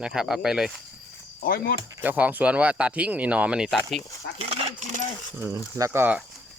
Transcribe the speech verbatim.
นะครับเอาไปเลยโอ้ยหมดเจ้าของสวนว่าตัดทิ้งนี่หนอมันนี่ตัดทิ้งตัดทิ้งไม่กินเลยอืมแล้วก็